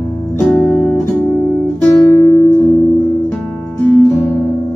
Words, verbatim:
(no speech)